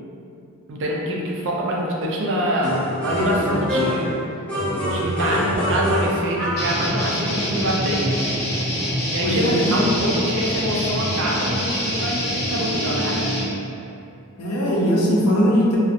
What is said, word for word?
Tem que, que foca bastante na animação do time. O time tá focado no efeito, que é a animação do time bater. E aí chega um ponto que essa emoção acaba e o time vai ficar muito melhor. É, e assim, falando de